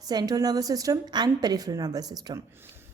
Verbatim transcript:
central nervous system and peripheral nervous system.